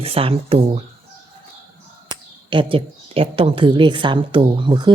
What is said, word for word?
สามตัวแอดจะแอดต้องถือเลขสามตัวเมื่อคืน